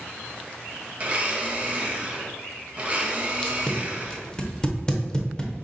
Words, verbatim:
(no speech)